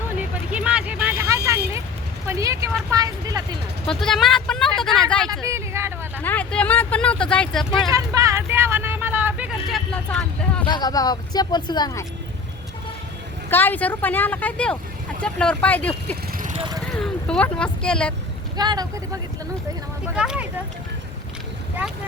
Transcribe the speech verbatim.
दोन्ही पण ही माझे माझे हाय चांगले पण एकेवर पायच दिला तिनं. पण तुझ्या मनात पण नव्हतं का जायचं? दिली गाडवाला नाही तुझ्या मनात पण नव्हतं जायचं पण देवा नाही मला बिगर चपलाच आणलं. बघा बघा चप्पल सुद्धा नाही. कावीच्या रूपाने आला काय देव आणि चपलावर पाय देऊ वनवास केल्यात. गाडव कधी बघितलं नव्हतं हे ना.